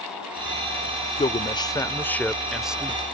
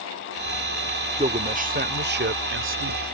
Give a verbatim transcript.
Gilgamesh sat in the ship and sleep.